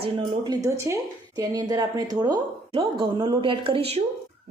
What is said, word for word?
બાજરીનો લોટ લીધો છે, તેની અંદર આપણે થોડો ઘઉંનો લોટ એડ કરીશું